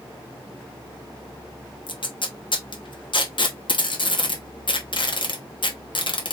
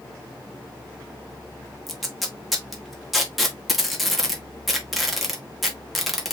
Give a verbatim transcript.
(no speech)